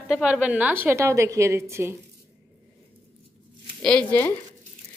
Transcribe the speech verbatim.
রাখতে পারবেন না সেটাও দেখিয়ে দিচ্ছি। এই যে